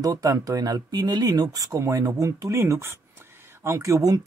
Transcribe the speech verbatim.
tanto en Alpine Linux como en Ubuntu Linux, aunque Ubuntu